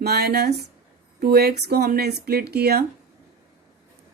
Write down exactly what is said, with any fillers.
minus two x को हमने split किया